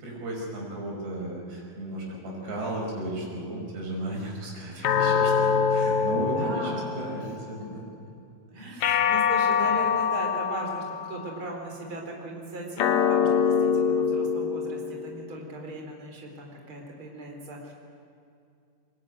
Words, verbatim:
Приходится там кого-то немножко подкалывать, что ну, у тебя жена нету сказать, еще что-то. Но в итоге всё справляется. Ну, слушай, наверно, да, это важно, чтоб кто-то брал на себя такую инициативу, потому что действительно во взрослом возрасте это не только время, но еще и там какая-то появляется